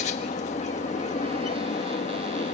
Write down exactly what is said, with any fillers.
(no speech)